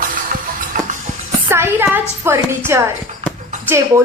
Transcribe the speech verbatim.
Sairaj furniture जे बोल